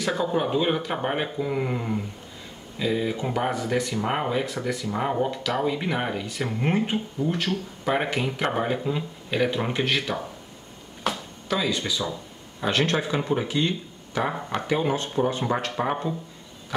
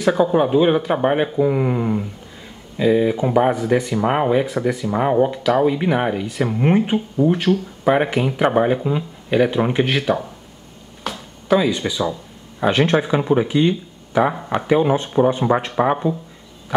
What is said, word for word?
Essa calculadora ela trabalha com, é, com bases decimal, hexadecimal, octal e binária. Isso é muito útil para quem trabalha com eletrônica digital. Então é isso, pessoal. A gente vai ficando por aqui, tá? Até o nosso próximo bate-papo.